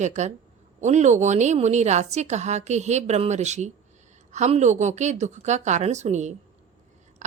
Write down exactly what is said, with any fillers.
कर उन लोगों ने मुनिराज से कहा कि हे ब्रह्म ऋषि, हम लोगों के दुख का कारण सुनिए।